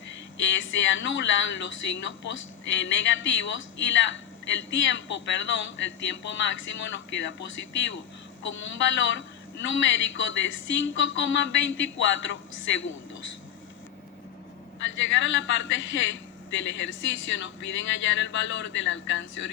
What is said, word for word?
eh, se anulan los signos post, eh, negativos y la, el tiempo, perdón, el tiempo máximo nos queda positivo, con un valor numérico de cinco coma veinticuatro segundos. Al llegar a la parte G del ejercicio nos piden hallar el valor del alcance horizontal